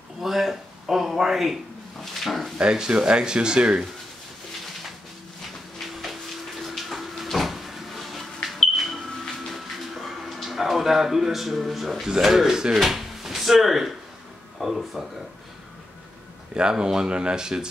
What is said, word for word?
What? Oh, right. Ask your, ask your Siri. How would I do that shit with this shit? Just ask Siri. Siri. Hold the fuck up. Yeah, I've been wondering that shit too.